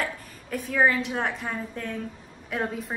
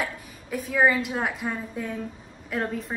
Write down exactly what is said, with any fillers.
If you're into that kind of thing, it'll be for